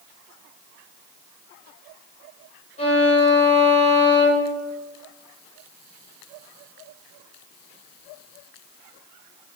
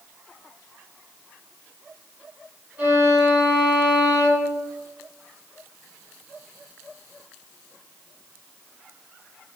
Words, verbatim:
(no speech)